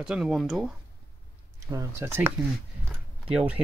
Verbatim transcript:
I've done the one door, uh, so taking the old